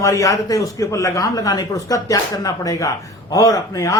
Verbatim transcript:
हमारी आदतें उसके ऊपर लगाम लगाने पर उसका त्याग करना पड़ेगा और अपने आप